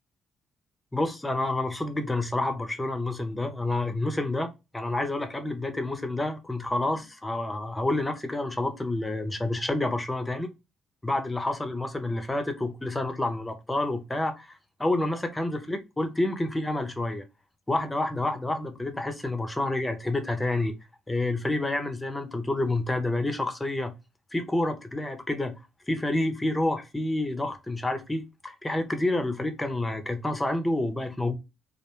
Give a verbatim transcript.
بص، انا انا مبسوط جدا الصراحه ببرشلونه الموسم ده. انا الموسم ده يعني انا عايز اقول لك قبل بدايه الموسم ده كنت خلاص ه- هقول لنفسي كده مش هبطل، مش مش هشجع برشلونه تاني بعد اللي حصل الموسم اللي فاتت، وكل سنه نطلع من الابطال وبتاع. اول ما مسك هانز فليك قلت يمكن في امل شويه. واحده واحده واحده واحده ابتديت احس ان برشلونه رجعت هيبتها تاني. إيه، الفريق بقى يعمل زي ما انت بتقول ريمونتادا، بقى ليه شخصيه، في كوره بتتلعب كده، في فريق، في روح، في ضغط، مش عارف، في في حاجات كتيرة الفريق كان كانت ناقصة عنده وبقت موجودة.